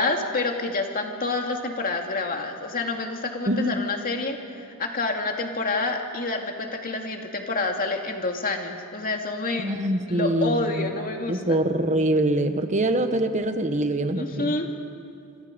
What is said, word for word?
pero que ya están todas las temporadas grabadas. O sea, no me gusta como empezar una serie, acabar una temporada y darme cuenta que la siguiente temporada sale en dos años. O sea, eso me Sí, lo odio, no me es gusta. horrible, porque ya luego te le pierdes el hilo, ya no es así. Ujú.